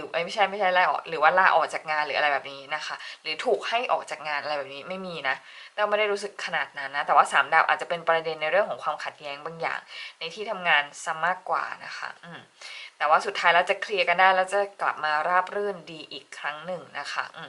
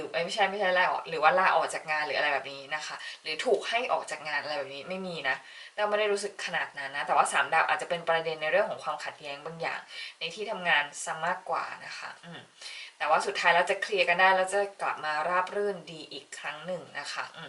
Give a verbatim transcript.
ไม่ใช่ไม่ใช่ลาออกหรือว่าลาออกจากงานหรืออะไรแบบนี้นะคะหรือถูกให้ออกจากงานอะไรแบบนี้ไม่มีนะเราไม่ได้รู้สึกขนาดนั้นนะแต่ว่าสามดาวอาจจะเป็นประเด็นในเรื่องของความขัดแย้งบางอย่างในที่ทำงานซะมากกว่านะคะอืมแต่ว่าสุดท้ายเราจะเคลียร์กันได้แล้วจะกลับมาราบรื่นดีอีกครั้งหนึ่งนะคะอืม